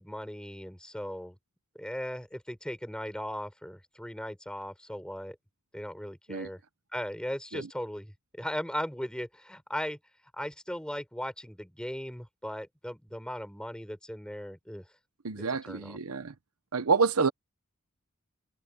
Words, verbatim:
money, and so, eh, if they take a night off or three nights off, so what? They don't really Right. care. Uh, yeah, it's just Mm. totally I'm I'm with you. I I still like watching the game, but the the amount of money that's in there, ugh, it's a turn off. Exactly, yeah. Like, what was the